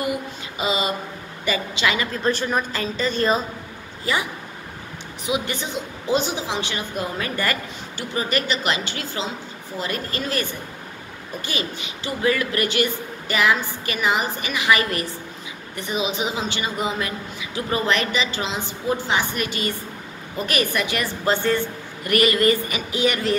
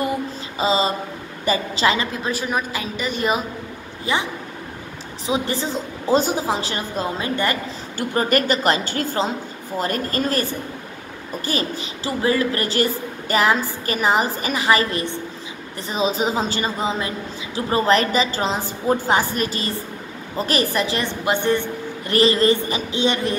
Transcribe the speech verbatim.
uh, that China people should not enter here. Yeah. So this is also the function of government, that to protect the country from foreign invasion. Okay. To build bridges, dams, canals and highways. This is also the function of government. To provide the transport facilities, okay, such as buses, railways and airways.